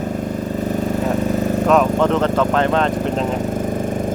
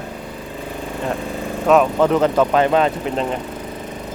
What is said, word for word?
ก็มาดูกันต่อไปว่าจะเป็นยังไง